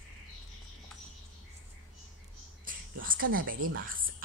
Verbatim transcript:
Lorsqu'Annabelle et Mars